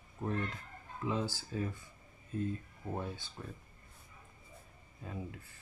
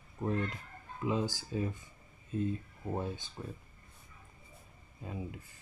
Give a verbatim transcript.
squared plus f e y squared, and